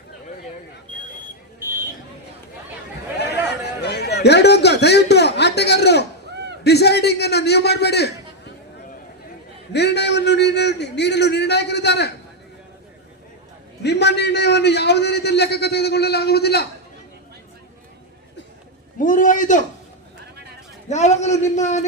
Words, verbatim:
ಎರಡು ಅಂಕ. ದಯವಿಟ್ಟು ಆಟಗಾರರು ಡಿಸೈಡಿಂಗ್ ಅನ್ನು ನೀವು ಮಾಡಬೇಡಿ, ನಿರ್ಣಯವನ್ನು ನೀಡಲು ನಿರ್ಣಾಯಕರಿದ್ದಾರೆ. ನಿಮ್ಮ ನಿರ್ಣಯವನ್ನು ಯಾವುದೇ ರೀತಿಯಲ್ಲಿ ಲೆಕ್ಕಕ್ಕೆ ತೆಗೆದುಕೊಳ್ಳಲಾಗುವುದಿಲ್ಲ. ಮೂರು ಐದು ಯಾವಾಗಲೂ ನಿಮ್ಮ